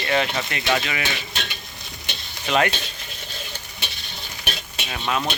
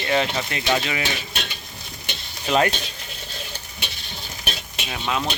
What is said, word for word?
সাথে গাজরের স্লাইস, মামুর